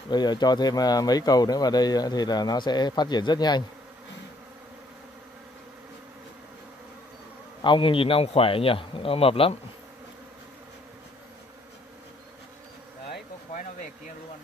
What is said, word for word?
Bây giờ cho thêm mấy cầu nữa vào đây thì là nó sẽ phát triển rất nhanh. Ong nhìn ong khỏe nhỉ, nó mập lắm. Đấy, có khói nó về kia luôn.